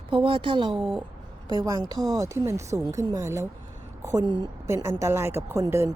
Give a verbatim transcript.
เพราะว่าถ้าเราไปวางท่อที่มันสูงขึ้นมาแล้วคนเป็นอันตรายกับคนเดิน